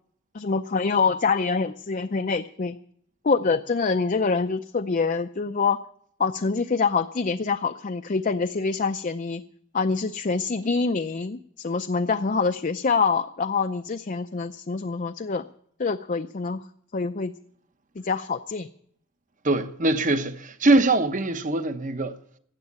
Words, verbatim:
什么朋友家里人有资源可以内推，或者真的你这个人就特别就是说哦成绩非常好，绩点非常好看，你可以在你的 C V 上写你啊你是全系第一名什么什么，你在很好的学校，然后你之前可能什么什么什么，这个这个可以可能可以会比较好进。对，那确实就是像我跟你说的那个